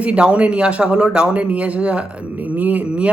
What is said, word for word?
ডাউনে নিয়ে আসা হলো, ডাউনে নিয়ে এসে নিয়ে নিয়ে